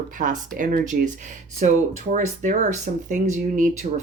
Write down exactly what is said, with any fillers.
past energies. So Taurus, there are some things you need to